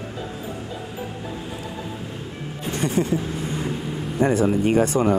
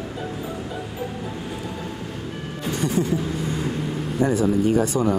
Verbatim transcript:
なんでそんな苦そうな